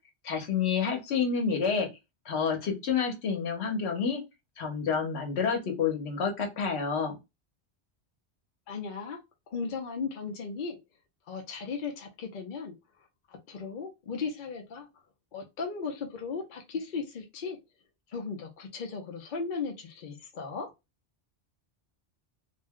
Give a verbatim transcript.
자신이 할 수 있는 일에 더 집중할 수 있는 환경이 점점 만들어지고 있는 것 같아요. 만약 공정한 경쟁이 더 자리를 잡게 되면 앞으로 우리 사회가 어떤 모습으로 바뀔 수 있을지 조금 더 구체적으로 설명해 줄 수 있어?